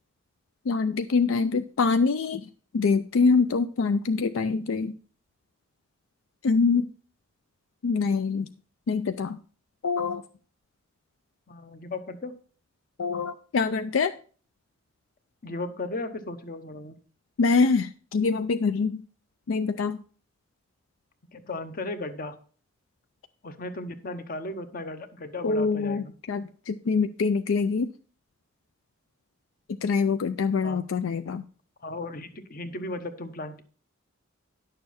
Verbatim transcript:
Planting के time पे पानी देते हैं हम तो प्लांटिंग के टाइम पे। हम्म, नहीं, नहीं पता। गिव अप करते हो? क्या करते हैं? गिव अप कर रहे हो या फिर सोच रहे हो थोड़ा बहुत? मैं गिव अप ही कर रही हूँ। नहीं पता। कि तो आंसर है गड्ढा। उसमें तुम जितना निकालोगे उतना गड्ढा गड्ढा ओ, बड़ा होता जाएगा। क्या जितनी मिट्टी निकलेगी इतना ही वो गड्ढा बड़ा हाँ होता रहेगा। हाँ, और हिंट हिंट भी मतलब तुम प्लांट